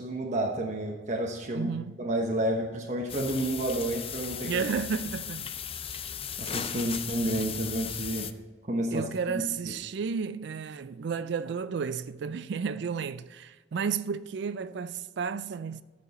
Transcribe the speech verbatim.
mudar também. Eu quero assistir uhum. uma mais leve, principalmente pra domingo à noite, pra não ter que assistir tão grande antes de começar. Eu quero assistir é, Gladiador dois, que também é violento, mas porque vai passa nesse